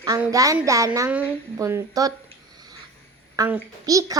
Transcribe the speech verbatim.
Ang ganda ng buntot. Ang pika